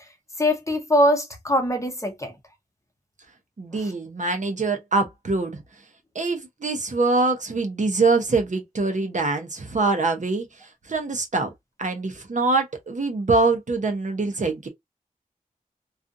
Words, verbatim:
Safety first, comedy second. Deal, manager approved. If this works, we deserve a victory dance far away from the stove. And if not, we bow to the noodles again.